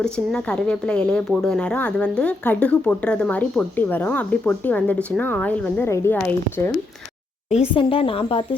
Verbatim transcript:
ஒரு சின்ன கருவேப்பிலை இலையை போடுவேனாரோ அது வந்து கடுகு பொட்டுறது மாதிரி பொட்டி வரும். அப்படி பொட்டி வந்துடுச்சுன்னா ஆயில் வந்து ரெடி ஆயிடுச்சு. ரீசெண்டாக நான் பார்த்து